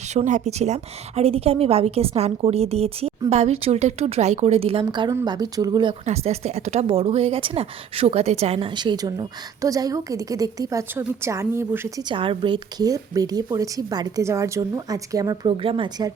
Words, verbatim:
ভীষণ হ্যাপি ছিলাম। আর এদিকে আমি বাবিকে স্নান করিয়ে দিয়েছি। বাবির চুলটা একটু ড্রাই করে দিলাম, কারণ বাবির চুলগুলো এখন আস্তে আস্তে এতটা বড় হয়ে গেছে না, শুকাতে চায় না, সেই জন্য। তো যাই হোক, এদিকে দেখতেই পাচ্ছ আমি চা নিয়ে বসেছি। চা আর ব্রেড খেয়ে বেরিয়ে পড়েছি বাড়িতে যাওয়ার জন্য। আজকে আমার প্রোগ্রাম আছে, আর